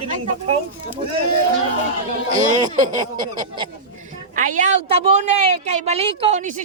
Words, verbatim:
Ayaw tabone kay baliko ni si